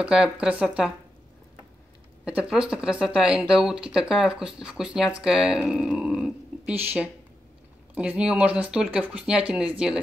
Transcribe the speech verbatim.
Какая красота. Это просто красота индаутки. Такая вкус, вкусняцкая пища. Из нее можно столько вкуснятины сделать.